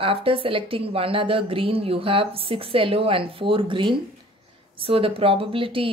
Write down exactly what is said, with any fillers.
after selecting one other green, you have six yellow and four green. So the probability